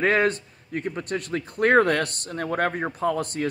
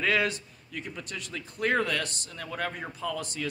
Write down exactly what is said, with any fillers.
is, you could potentially clear this, and then whatever your policy is